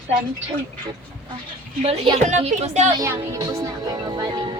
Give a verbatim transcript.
San. Uy. Ah, balik na pindaw. Ipos na yan. Ipos na. Pero balik.